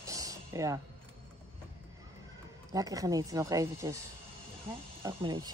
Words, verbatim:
Ja. Lekker genieten nog eventjes. Hè? Ook een minuutje.